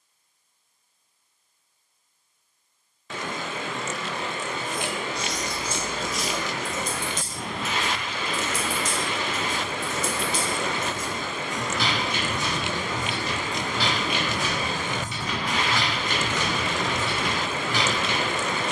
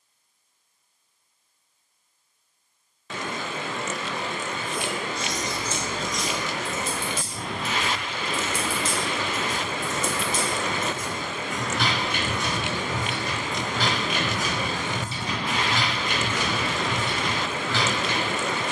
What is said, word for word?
(no speech)